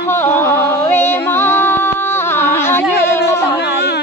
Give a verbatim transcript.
होवे